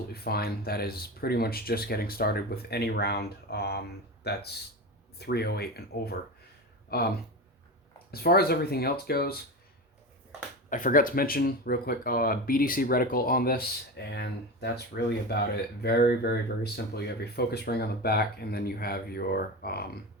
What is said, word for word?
fine. That is pretty much just getting started with any round um, that's three oh eight and over. Um, as far as everything else goes, I forgot to mention real quick uh, B D C reticle on this, and that's really about it. Very, very, very simple. You have your focus ring on the back, and then you have your um,